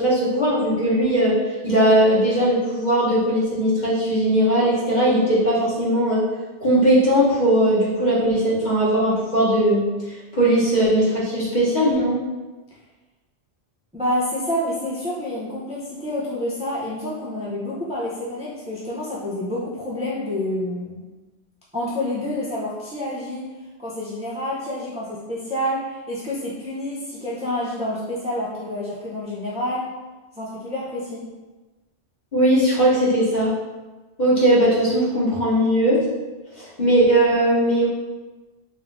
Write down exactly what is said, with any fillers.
Pas ce pouvoir vu que lui, heu, il a déjà le pouvoir de police administrative générale et cetera. Il est peut-être pas forcément, heu, compétent pour, heu, du coup la police ad enfin avoir un pouvoir de police, heu, administrative spéciale, non? Bah, c'est ça, mais c'est sûr qu'il y a une complexité autour de ça et il me semble qu'on en avait beaucoup parlé cette année parce que justement ça posait beaucoup de problèmes de, mmh, entre les deux, de savoir qui agit quand c'est général, qui agit quand c'est spécial. Est-ce que c'est puni si quelqu'un agit dans le spécial alors qu'il veut agir que dans le général? C'est un truc hyper précis. Oui, je crois que c'était ça. OK, bah, de toute façon, je comprends mieux. Mais, heu, mais